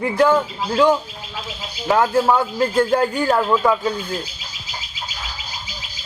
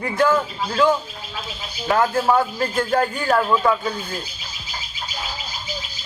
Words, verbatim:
বৃদ্ধ দিল বাড়াতে মাছ বেঁচে যাইছি আর ভোট আটকে দিছে